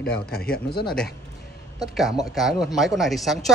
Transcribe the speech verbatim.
đều thể hiện nó rất là đẹp. Tất cả mọi cái luôn. Máy con này thì sáng choang.